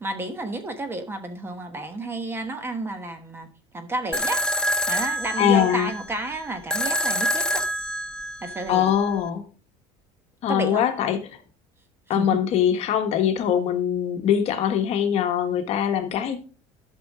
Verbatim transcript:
Mà điển hình nhất là cái việc mà bình thường mà bạn hay, a, nấu ăn mà làm, à, làm cá biển á, mà nó đâm vô tay À. một cái á là cảm giác là nhức nhức á, thật sự là vậy. Ồ! Có bị Hên hông? quá, tại ờ, mình thì không, tại vì thường mình đi chợ thì hay nhờ người ta làm cái.